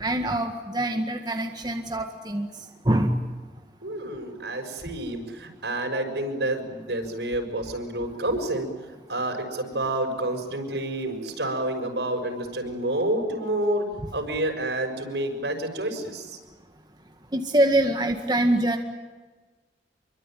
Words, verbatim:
and of the interconnections of things. Hmm, I see. And I think that that's where personal growth comes in. Uh, it's about constantly striving about understanding more to more aware and to make better choices. It's a lifetime journey.